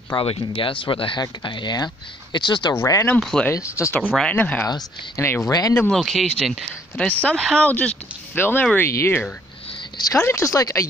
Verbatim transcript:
probably can guess where the heck I am. It's just a random place, just a random house, in a random location that I somehow just film every year. It's kind of just like a